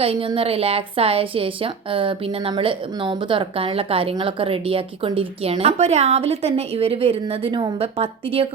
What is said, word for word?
കഴിഞ്ഞൊന്ന് relax ആയ ശേഷം പിന്നെ നമ്മൾ നോമ്പ് തുറക്കാനുള്ള കാര്യങ്ങളൊക്കെ റെഡിയാക്കിക്കൊണ്ടിരിക്കുകയാണ്. അപ്പോൾ രാവിലെ തന്നെ ഇവർ വരുന്നതിന് മുമ്പ് പത്തിരിയൊക്കെ